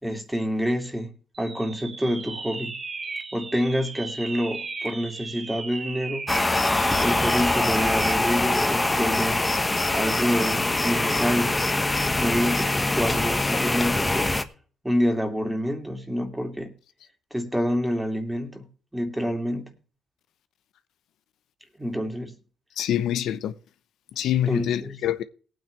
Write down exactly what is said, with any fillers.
este, ingrese al concepto de tu hobby o tengas que hacerlo por necesidad de dinero, el hobby se vuelve aburrido o se vuelve algo necesario. No digo que tú hagas simplemente por un día de aburrimiento, sino porque te está dando el alimento, literalmente. Entonces, Sí, muy cierto. Sí, me- yo te- entonces, creo que